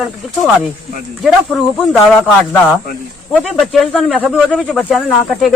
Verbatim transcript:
ਕਿੱਥੋਂ ਆਵੇ ਜਿਹੜਾ ਫਰੂਪ ਹੁੰਦਾ ਵਾ ਕਾਰਡ ਦਾ ਉਹਦੇ ਬੱਚੇ ਨੂੰ ਤੁਹਾਨੂੰ ਮੈਂ ਕਿਹਾ ਵੀ ਉਹਦੇ ਵਿੱਚ ਬੱਚਿਆਂ ਦੇ ਨਾਂ ਕੱਟੇ